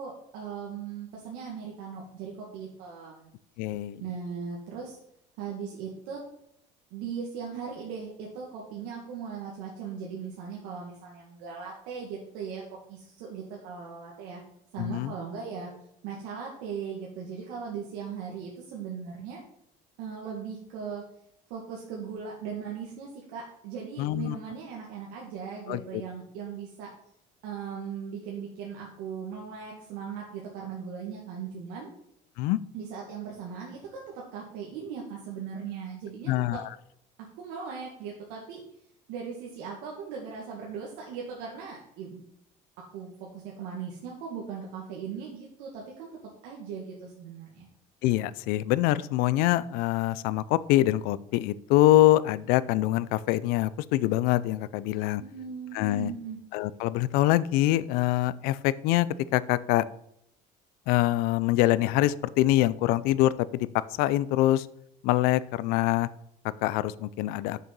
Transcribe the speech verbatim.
mmm, pesennya americano, jadi kopi hitam. Oke. Nah, terus habis itu di siang hari deh, itu kopinya aku mulai macem-macem. Jadi misalnya kalau misalnya enggak latte gitu ya, kopi susu gitu kalau latte ya, sama Mhm. kalau enggak ya matcha latte gitu. Jadi kalau di siang hari itu sebenarnya, eee, lebih ke fokus ke gula dan manisnya sih, Kak. Jadi Oh. minumannya enak-enak aja gitu Oke. yang yang bisa, mmm, bikin-bikin aku melek, semangat gitu karena gulanya kan. Cuman Mmm? di saat yang bersamaan itu kan tetap kafein ya, Kak, sebenarnya. Jadinya Benar. tetap aku melek gitu, tapi dari sisi aku, aku nggak ngerasa berdosa gitu karena ib aku fokusnya ke manisnya kok bukan ke kafeinnya gitu, tapi kan tetep aja gitu sebenarnya. Iya sih, bener semuanya, eee, sama kopi dan kopi itu ada kandungan kafeinnya, aku setuju banget yang Kakak bilang. Mhm Nah, mhm mhm. eee, kalau boleh tahu lagi, eee, efeknya ketika Kakak, eee, menjalani hari seperti ini yang kurang tidur tapi dipaksain terus melek karena Kakak harus mungkin ada ak